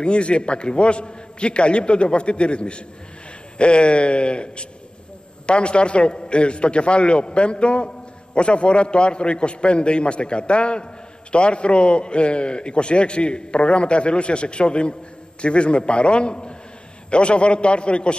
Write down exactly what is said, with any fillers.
Γνωρίζει επακριβώς ποιοι καλύπτονται από αυτή τη ρύθμιση. Ε, πάμε στο, άρθρο, ε, στο κεφάλαιο πέμπτο. Όσον αφορά το άρθρο είκοσι πέντε είμαστε κατά. Στο άρθρο ε, είκοσι έξι προγράμματα εθελούσιας εξόδου ψηφίζουμε παρόν. Ε, όσον αφορά το άρθρο είκοσι